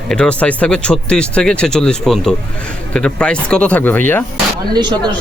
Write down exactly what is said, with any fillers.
এটার সাইজ থাকবে ছত্রিশ থেকে ছেচল্লিশ পর্যন্ত। তো এটার প্রাইস কত থাকবে ভাইয়া?